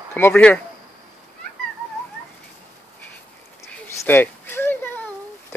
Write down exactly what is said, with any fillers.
Come over here. Stay.